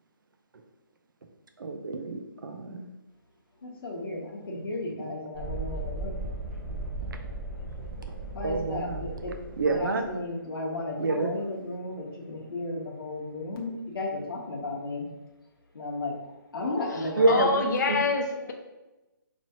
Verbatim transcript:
Oh, really? Uh, That's so weird. I could hear you guys and I wouldn't know what it was. Why is that? It, yeah, I'm asking, do I want to yeah, tell you the room that you can hear the whole room? You guys were talking about me, and I'm like, I'm not in the room. Oh, yes.